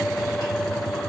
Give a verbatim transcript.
(no speech)